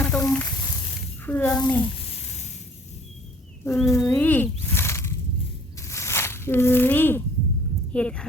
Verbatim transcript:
ตรงเฟืองนี่เอ้ยเอ้ยเห็ด